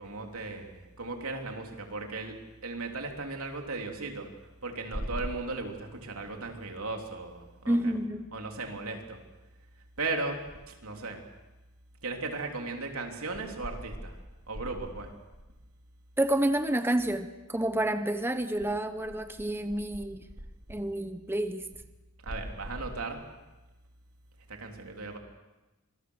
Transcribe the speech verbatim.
¿Cómo, te, ¿Cómo quieres la música? Porque el, el metal es también algo tediosito, porque no todo el mundo le gusta escuchar algo tan ruidoso o, uh-huh. o no sé, molesto. Pero, no sé, ¿quieres que te recomiende canciones o artistas? O grupos, pues. Recomiéndame una canción, como para empezar, y yo la guardo aquí en mi, en mi playlist. A ver, vas a anotar esta canción que te voy a